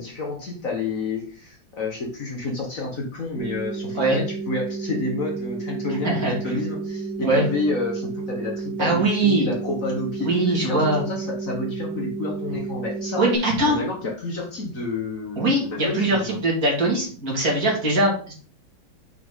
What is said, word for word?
différents types. T'as les... Euh, je sais plus, je vais te sortir un truc con, mais euh, sur Fortnite, ouais. tu pouvais appliquer des modes euh, daltonien, daltonisme. Et ouais. t'avais, euh, je sais plus, t'avais la triple, ah oui, la propanopie. Oui, je vois. Ça, ça, ça modifie un peu les couleurs de ton écran. Ben, ça, oui, mais attends. D'accord, qu'il y a plusieurs types de. Oui, il y a plusieurs types de daltonisme. Donc ça veut dire que déjà.